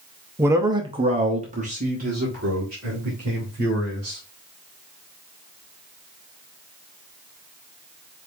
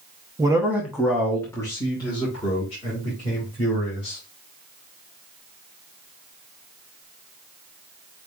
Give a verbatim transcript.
Whatever had growled perceived his approach and became furious.